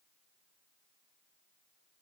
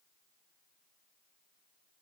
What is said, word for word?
(no speech)